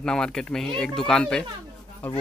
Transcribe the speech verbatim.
Patna market में ही एक दुकान पे।